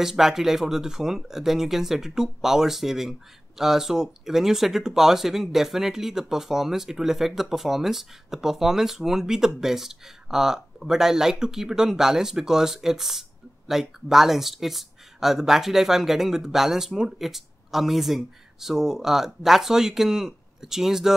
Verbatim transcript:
best battery life of the phone, then you can set it to power saving. Uh, so when you set it to power saving, definitely the performance, it will affect the performance. The performance won't be the best. Uh, but I like to keep it on balance because it's like balanced. It's uh, the battery life I'm getting with the balanced mode. It's amazing. So uh, that's how you can change the